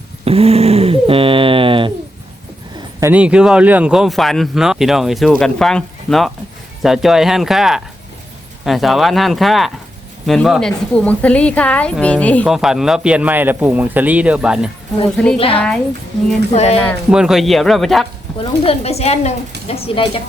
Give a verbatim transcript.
เอออันนี้คือว่าเรื่องความฝันเนาะพี่น้องไปสู้กันฟังเนาะสาวจอยหันค่าสาววันหันค่าเงินบ่เนี่ยสิปลูกมังสลีขายปีนี้ความฝันเราเปลี่ยนใหม่แล้วปลูกมังสลีเด้อบัดนี้มังสลีขายมีเงินซื้อนาบ่นข่อยเหยียบแล้วไปจักบ่ลงทุนไปแสนนึงจักสิได้จัก